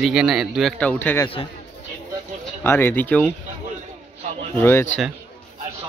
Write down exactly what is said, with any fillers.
এদিকে না দু একটা উঠে গেছে আর এদিকেও রয়েছে।